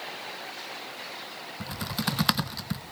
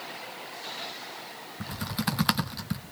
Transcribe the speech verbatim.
(no speech)